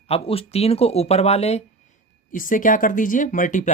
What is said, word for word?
अब उस तीन को ऊपर वाले इससे क्या कर दीजिए, मल्टीप्लाई